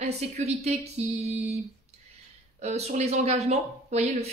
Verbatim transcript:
insécurité qui... Euh, sur les engagements, vous voyez, le